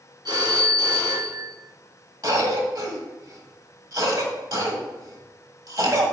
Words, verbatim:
(no speech)